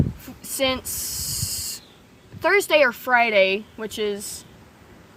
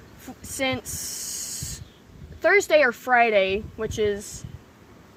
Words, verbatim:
since Thursday or Friday, which is